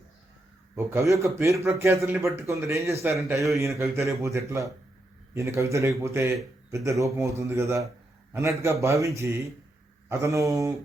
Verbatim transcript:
ఒక కవి యొక్క పేరు ప్రఖ్యాతుల్ని బట్టి కొందరు ఏం చేస్తారంటే, అయ్యో ఈయన కవిత లేకపోతే ఎట్లా, ఈయన కవిత లేకపోతే పెద్ద రూపం అవుతుంది కదా అన్నట్టుగా భావించి అతను